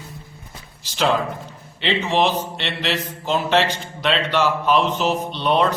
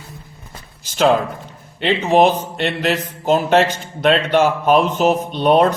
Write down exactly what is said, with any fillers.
Start. It was in this context that the House of Lords